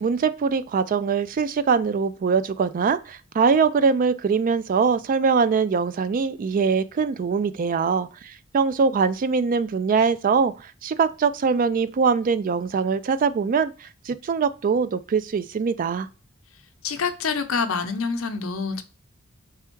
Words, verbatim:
문제풀이 과정을 실시간으로 보여주거나 다이어그램을 그리면서 설명하는 영상이 이해에 큰 도움이 돼요. 평소 관심 있는 분야에서 시각적 설명이 포함된 영상을 찾아보면 집중력도 높일 수 있습니다. 시각 자료가 많은 영상도